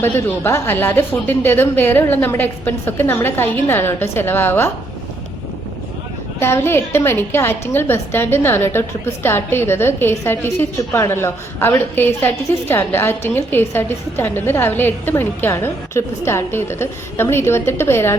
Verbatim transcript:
അമ്പത് രൂപ. അല്ലാതെ ഫുഡിൻ്റെതും വേറെയുള്ള നമ്മുടെ എക്സ്പെൻസ് ഒക്കെ നമ്മുടെ കയ്യിൽ നിന്നാണ് കേട്ടോ ചിലവാവുക. രാവിലെ എട്ട് മണിക്ക് ആറ്റിങ്ങൽ ബസ് സ്റ്റാൻഡിൽ നിന്നാണ് കേട്ടോ ട്രിപ്പ് സ്റ്റാർട്ട് ചെയ്തത്. K S R T C ട്രിപ്പാണല്ലോ. അവിടെ K S R T C stand Attingal K S R T C സ്റ്റാൻഡിൽ നിന്ന് രാവിലെ എട്ട് മണിക്കാണ് ട്രിപ്പ് സ്റ്റാർട്ട് ചെയ്തത്. നമ്മൾ ഇരുപത്തെട്ട് പേരാണ്